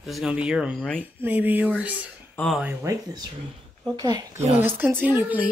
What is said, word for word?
This is gonna be your room, right? Maybe yours. Oh, I like this room. Okay, come yeah. on, let's continue, please.